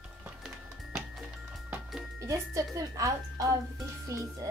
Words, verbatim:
We just took them out of the freezer.